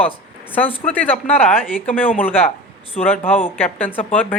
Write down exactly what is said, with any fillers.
संस्कृती जपणारा एकमेव मुलगा सूरज भाऊ कॅप्टनचं पद भेट